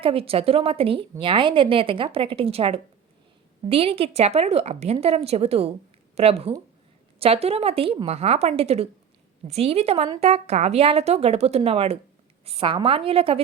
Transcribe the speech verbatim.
కవి చతురమతిని న్యాయ నిర్ణేతగా ప్రకటించాడు. దీనికి చపలుడు అభ్యంతరం చెబుతూ, ప్రభు, చతురమతి మహాపండితుడు, జీవితమంతా కావ్యాలతో గడుపుతున్నవాడు, సామాన్యుల కవి